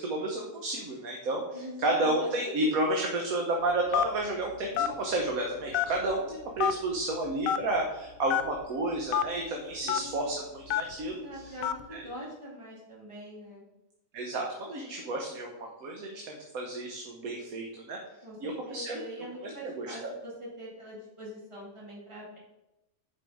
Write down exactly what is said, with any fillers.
quilômetros eu não consigo, né? Então, cada um tem, e provavelmente a pessoa da maratona vai jogar um tênis e não consegue jogar também. Então, cada um tem uma predisposição ali para alguma coisa, né? E também se esforça muito naquilo. É algo que gosta mais também, né? Exato. Quando a gente gosta de alguma coisa, a gente tenta fazer isso bem feito, né? E eu comecei, eu comecei a gostar. Você ter aquela disposição também para frente.